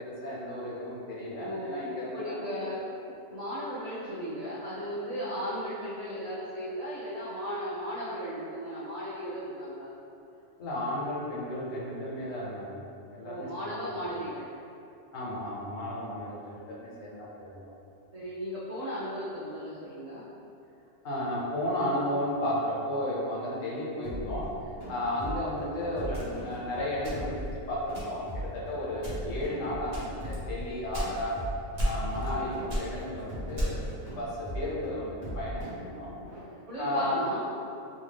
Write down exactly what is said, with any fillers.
பத்தில எந்த ஒரு இதுவும் தெரியல. ஓ! ஏன்னா இங்க இப்ப இருந்து நீங்க நான் மாணவர்கள்ன்னு சொன்னீங்க. அது வந்து ஆண்கள், பெண்கள் எல்லாரும் சேர்ந்தா? இல்லன்னா மா மாணவர்கள் மட்டும் தானா? மாணவியரும் இருந்தாங்களா? இல்ல ஆண்கள், பெண்கள் ரெண்டு பேருமே தான் இருந்தாங்க. ஓ! எல்லாருமே சேர்ந்து மாணவ, தான் இருந்தோம். மாணவிகள். ஆமா, ஆமா. மாணவ, மாணவிகள் ரெண்டு பேருமே சேர்ந்து தான் போயிருந்தோம். சரி. நீங்க போன அனுபவத்த முதல்ல சொல்லுங்க. ஆ நான் போன அனுபவம்ன்னு பார்க்குறப்போ, இப்போ அங்க இருந்து டெல்லிக்கு போயிருந்தோம். அ அங்க வந்துட்டு ஒரு ந நெறைய இடங்கள போய் சுத்தி பார்த்துருந்தோம். கிட்டத்தட்ட ஒரு ஏழு நாள் நாங்க வந்துட்டு டெல்லி, ஆக்ரா, அ மணாலி போன்ற இடங்கள்ல வந்துட்டு பஸ் பேருந்துல வந்துட்டு பயணம் செஞ்சிருந்தோம். ஆ குளிர்காலமா?